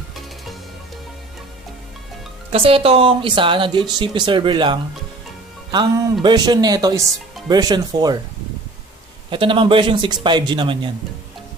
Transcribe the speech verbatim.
Kasi itong isa na D H C P server lang, ang version nito is version four. Ito naman version six point five G naman yan.